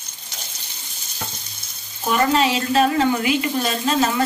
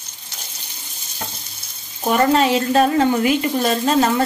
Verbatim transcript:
corona இருந்தாலும் நம்ம வீட்டுக்குள்ளே இருந்தால் நம்ம